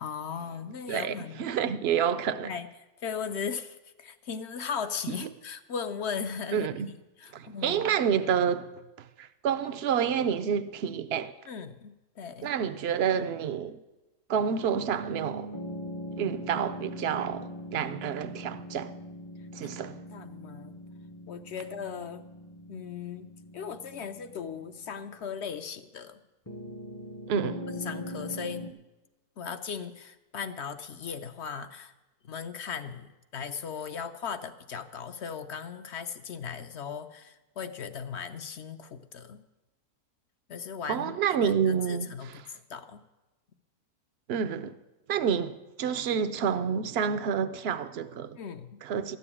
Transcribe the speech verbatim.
哦，那也有可对，能。也有可能。哎，对，我只是听就是好奇问问而嗯，已。诶，嗯那你的工作，因为你是 P M，嗯，对。那你觉得你工作上有没有遇到比较难的挑战是什么？那吗？我觉得，嗯，因为我之前是读商科类型的，我是嗯商科，所以我要进半导体业的话，门槛来说要跨的比较高，所以我刚开始进来的时候会觉得蛮辛苦的，就是完哦，那你全的制程都不知道。嗯，那你就是从商科跳这个嗯。科技。